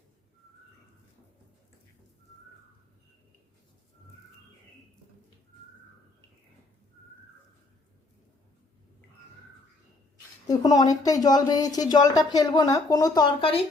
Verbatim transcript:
দেখুন অনেকটাই জল বেরিয়েছে, জলটা ফেলবো না, কোনো তরকারি